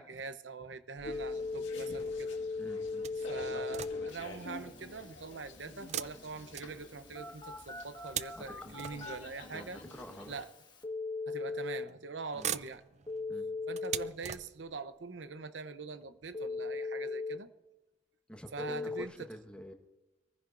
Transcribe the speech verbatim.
جهاز او هيديها لنا على اللابتوب مثلا وكده. فانا اول ما هعمل كده بطلع الداتا، ولا طبعا مش هجيب لك داتا محتاجه انت تظبطها داتا كليننج ولا اي حاجه، لا هتبقى تمام، هتقراها على طول يعني. فانت هتروح دايس لود على طول من غير ما تعمل لود اند ابديت ولا اي حاجه زي كده. مش هتضطر اني اخش